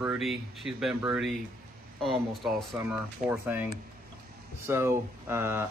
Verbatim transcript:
broody. She's been broody almost all summer, poor thing. So uh,